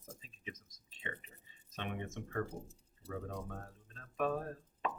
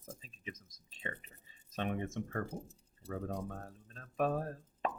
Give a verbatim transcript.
So I think it gives them some character. So I'm going to get some purple, rub it on my aluminum foil.